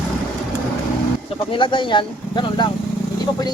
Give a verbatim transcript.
So pag nilagay niyan, ganun lang. Hindi pa pwede